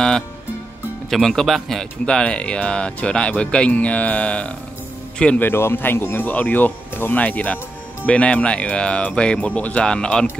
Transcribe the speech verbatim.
Chào mừng các bác, chúng ta lại uh, trở lại với kênh uh, chuyên về đồ âm thanh của Nguyên Vũ Audio. Thì hôm nay thì là bên em lại uh, về một bộ dàn on Q